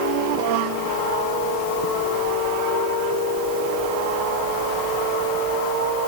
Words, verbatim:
(no speech)